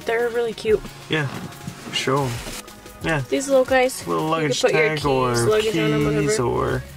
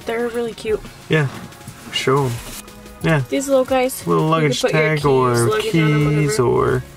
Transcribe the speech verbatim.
They're really cute. Yeah, show them. Yeah. These little guys. Little luggage tag or keys or